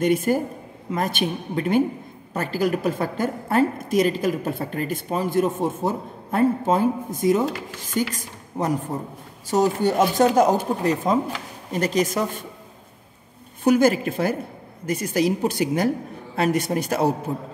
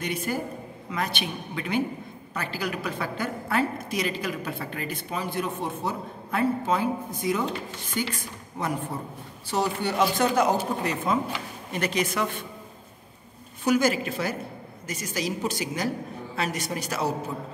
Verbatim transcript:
there is a matching between practical ripple factor and theoretical ripple factor. It is zero point zero four four and zero point zero six one four. So if you observe the output waveform, in the case of full wave rectifier, this is the input signal and this one is the output.